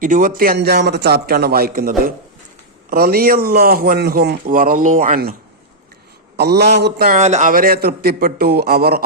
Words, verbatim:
ഇരുപത്തി അഞ്ചാമത്തെ ചാപ്റ്ററാണ് വായിക്കുന്നത്. റളിയല്ലാഹു അൻഹും വറളു അൻഹു. അല്ലാഹു തആല അവരെ തൃപ്തിപ്പെട്ടു, അവർ